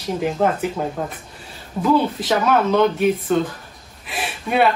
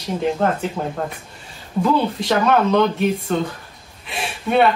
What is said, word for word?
then go and take my bath. Boom, fisherman not get so miracle.